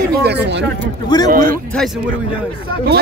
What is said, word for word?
This one. What are, what are, Tyson, what are we doing?